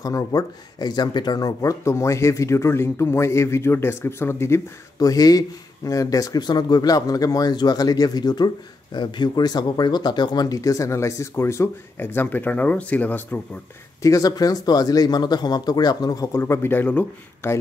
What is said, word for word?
খনৰ ওপৰত এক্সাম প্যাটাৰ্নৰ ওপৰত তো মই হে ভিডিওটোৰ লিংকটো মই এই ভিডিওৰ ডেসক্ৰিপচনত দি দিম তো হেই ডেসক্ৰিপচনত গৈ পেলাই আপোনালোকে মই জুৱা কালি দিয়া ভিডিওটোৰ ভিউ কৰি চাব পাৰিব তাতে অকমান ডিটেইলছ এনালাইসিস কৰিছো এক্সাম প্যাটাৰ্ন আৰু সিলেবাছটোৰ ওপৰত ঠিক আছে ফ্ৰেন্ডছ তো আজিলৈ ইমানতে সমাপ্ত কৰি আপোনালোক সকলোৰ পৰা বিদায় ললো